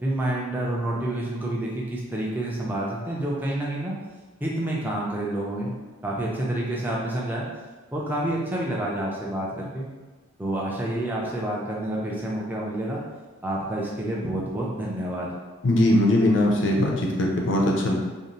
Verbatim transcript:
Reminder और notification को भी देखिए किस तरीके से सँभाल सकते हैं, जो कहीं न कहीं ना हित में काम करे लोगों के। काफ़ी अच्छे तरीके से आपने समझाया और काफ़ी अच्छा भी लगा आज आपसे बात करके। तो आशा यही है आपसे बात करने का फिर से मौका मिलेगा। आपका इसके लिए बहुत-बहुत धन्यवाद। जी, मुझे भी ना आपसे बातचीत करके बहुत अच्छा